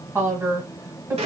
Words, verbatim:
Oliver